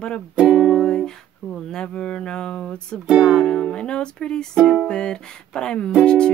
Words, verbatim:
But a boy who will never know it's about him. I know it's pretty stupid, but I'm much too